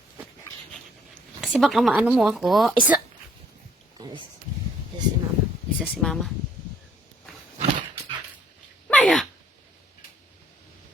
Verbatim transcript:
Kasi baka maano mo ako. Isa. Isa, isa si mama. Isa si mama. Maya!